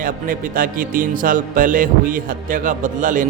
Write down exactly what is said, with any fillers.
अपने पिता की तीन साल पहले हुई हत्या का बदला लेने